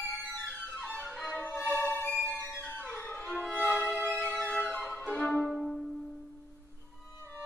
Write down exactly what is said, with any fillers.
(no speech)